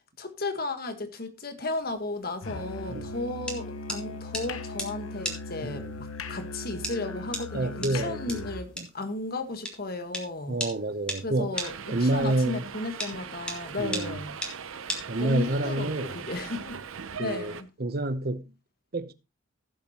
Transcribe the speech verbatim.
첫째가 이제 둘째 태어나고 나서 더, 안, 더 저한테 이제 막 같이 있으려고 하거든요. 아, 유치원을 안 가고 싶어해요. 어, 맞아요. 그래서 유치원 아침에 보낼 때마다 네. 엄마의 사랑을 네. 동생한테 뺏기